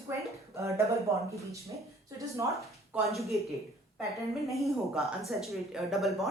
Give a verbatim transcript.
double bond के बीच में, so it is not conjugated, pattern में नहीं होगा अनसैचुरेटेड डबल बॉन्ड